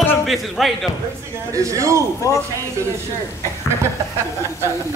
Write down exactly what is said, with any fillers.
Them bitches right though. It's you. Fuck. To the chain in your shirt.